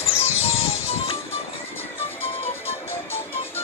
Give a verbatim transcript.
(no speech)